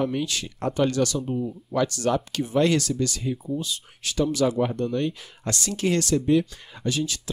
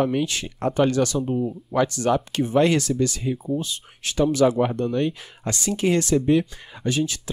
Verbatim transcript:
novamente a atualização do WhatsApp, que vai receber esse recurso. Estamos aguardando aí. Assim que receber, a gente